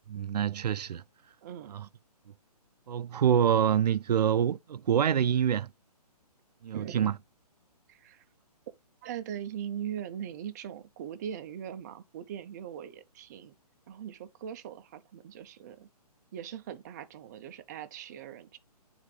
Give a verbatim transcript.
嗯，那确实。嗯。啊，包括那个国外的音乐，你有听吗？爱的音乐哪一种？古典乐嘛，古典乐我也听。然后你说歌手的话，可能就是也是很大众的，就是 Ed Sheeran 这种。